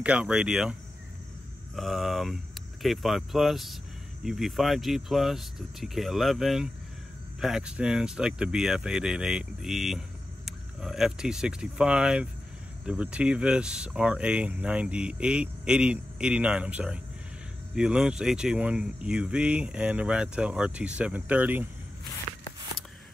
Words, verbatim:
Out radio, um, the K five Plus, U V five G Plus, the T K eleven, Paxton's like the B F eight eighty-eight, the uh, F T sixty-five, the Retevis R A ninety-eight, eighty, eighty-nine, I'm sorry, the Alunis H A one U V, and the Ratel R T seven thirty.